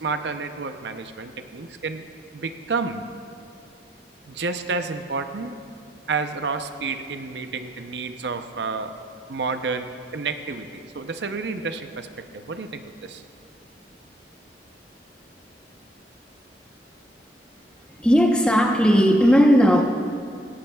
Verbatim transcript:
smarter network management techniques can become just as important as raw speed in meeting the needs of uh, modern connectivity. So that's a really interesting perspective. What do you think of this? Yeah, exactly. I mean, uh,